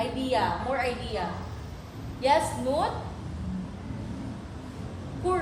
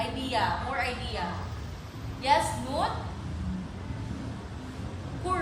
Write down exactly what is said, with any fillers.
Idea, more idea. Yes, Noon?